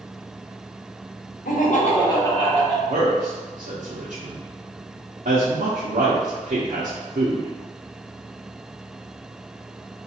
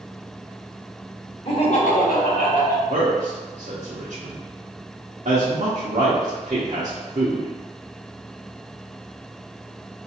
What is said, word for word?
"Birds," said Sir Richmond, "as much right as a pig has to food."